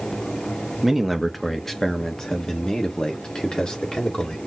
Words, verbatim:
Many laboratory experiments have been made of late to test the chemical